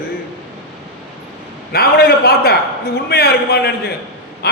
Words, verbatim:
நான் கூட இதை பார்த்தா இது உண்மையா இருக்குமான்னு நினைச்சேன்.